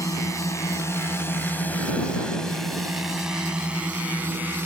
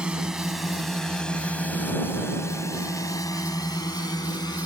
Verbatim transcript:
(no speech)